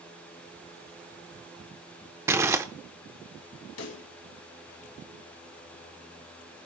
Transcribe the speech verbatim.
(no speech)